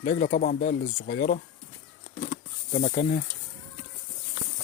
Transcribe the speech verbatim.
العجلة طبعا بقى الصغيرة ده مكانها